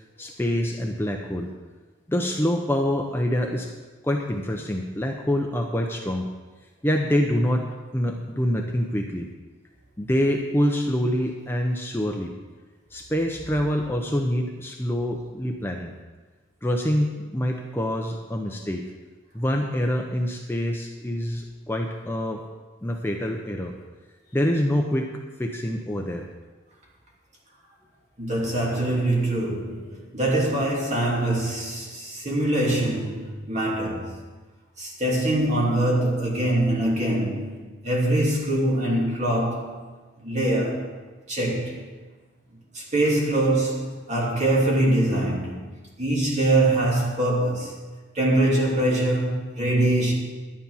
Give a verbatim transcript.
space, and black hole. The slow power idea is quite interesting. Black holes are quite strong, yet they do not n- do nothing quickly. They pull slowly and surely. Space travel also needs slowly planning. Trusting might cause a mistake. One error in space is quite a, a fatal error. There is no quick fixing over there. That's absolutely true. That is why SAM is simulation matters. Testing on Earth again and again, every screw and cloth layer checked. Space clothes are carefully designed. Each layer has purpose. Temperature, pressure, radiation,